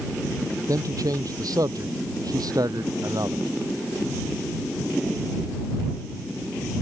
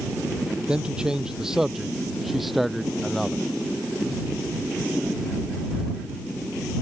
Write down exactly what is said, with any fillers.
Then, to change the subject, she started another.